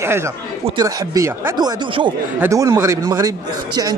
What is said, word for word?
حاجه وترحب بيا. هادو هادو شوف هادو هو المغرب. المغرب اختي